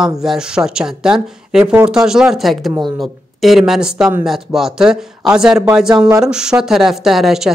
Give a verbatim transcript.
və Şuşa kənddən reportajlar təqdim olunub. Ermənistan mətbuatı Azərbaycanlıların Şuşa tərəfdə hərəkət